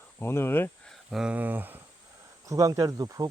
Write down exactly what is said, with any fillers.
오늘 어, 구강짜리도